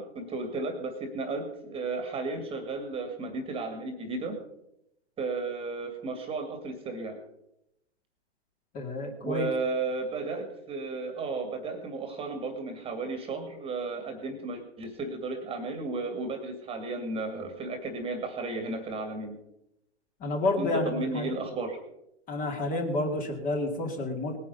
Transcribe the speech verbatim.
كنت قلت لك بس اتنقلت، آه، حاليا شغال في مدينة العالمين الجديدة في في مشروع القطر السريع. آه كويس. وبدأت اه آه، بدأت مؤخرا برضو من حوالي شهر، آه، قدمت ماجستير إدارة أعمال و- وبدرس حاليا في الأكاديمية البحرية هنا في العالمين. انا برضه أنت يعني طمني إيه الأخبار؟ انا حاليا برضه شغال فرصه ريموت